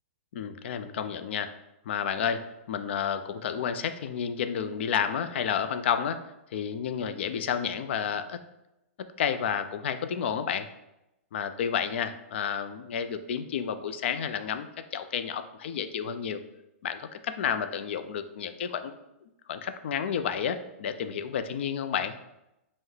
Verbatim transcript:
Ừm, cái này mình công nhận nha. Mà bạn ơi, mình, ờ, cũng thử quan sát thiên nhiên trên đường đi làm á, hay là ở ban công á, thì nhưng mà dễ bị sao nhãng và ít ít cây và cũng hay có tiếng ồn á bạn. Mà tuy vậy nha, à, nghe được tiếng chim vào buổi sáng hay là ngắm các chậu cây nhỏ cũng thấy dễ chịu hơn nhiều. Bạn có cái cách nào mà tận dụng được những cái khoảng khoảnh khắc ngắn như vậy á, để tìm hiểu về thiên nhiên không bạn?